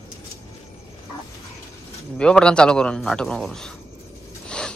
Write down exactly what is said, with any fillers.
बियो पटकन चालू करून नाटक नको करूस.